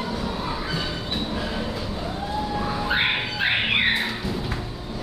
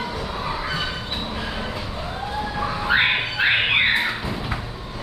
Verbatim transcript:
(no speech)